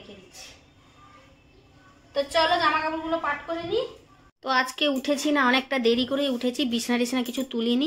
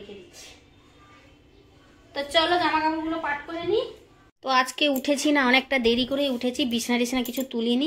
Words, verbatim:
রেখে দিচ্ছি। তো চলো জামা কাপড়গুলো পাট করে নিই। তো আজকে উঠেছি না, অনেকটা দেরি করে উঠেছি, বিছনা টিছনা কিছু তুলিনি।